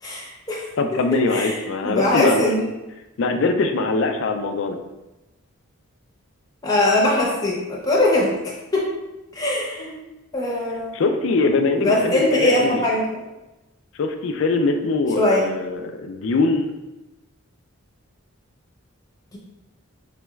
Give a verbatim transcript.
طب كملي معلش ما انا بس بحس ما ان ما قدرتش ما اعلقش على الموضوع ده. آه، انا حسيت ولا يهمك. آه، شفتي بما انك بس بتحبي انت السينما ايه اخر قوي، حاجة؟ شفتي فيلم اسمه شوية. آه، ديون؟